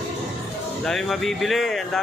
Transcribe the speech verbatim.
Ang dami mabibili. Ang dami